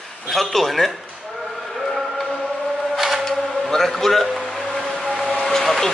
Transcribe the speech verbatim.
نحطوه هنا ونركبوا له باش نحطوه